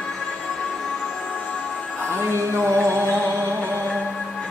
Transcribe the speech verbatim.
I know